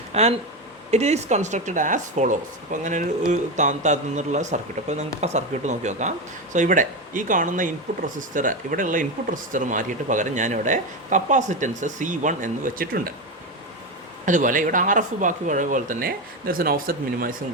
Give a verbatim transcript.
And it is constructed as follows. അപ്പോൾ അങ്ങനെ ഒരു താന്നിട്ടുള്ള സർക്യൂട്ട്. അപ്പോൾ നമുക്ക് ആ സർക്യൂട്ട് നോക്കി നോക്കാം. സോ ഇവിടെ ഈ കാണുന്ന ഇൻപുട്ട് റെസിസ്റ്റർ, ഇവിടെയുള്ള ഇൻപുട്ട് റെസിസ്റ്റർ മാറ്റിയിട്ട് പകരം ഞാനിവിടെ കപ്പാസിറ്റൻസ് സി വൺ എന്ന് വെച്ചിട്ടുണ്ട്. അതുപോലെ ഇവിടെ ആർ എഫ് ബാക്കി പോലെ തന്നെ there is an offset minimising